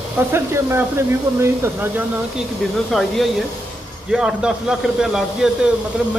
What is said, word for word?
असल च मैं अपने व्यूवर नहीं दसना चाहना कि एक बिजनेस आइडिया ही है जे अठ दस लाख रुपया लग जाए तो मतलब